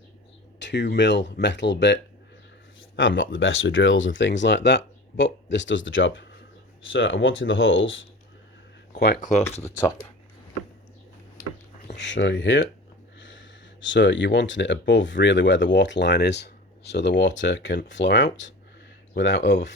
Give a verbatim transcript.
two mil metal bit. I'm not the best with drills and things like that, but this does the job. So I'm wanting the holes quite close to the top. I'll show you here. So you're wanting it above really where the water line is, so the water can flow out without overflowing.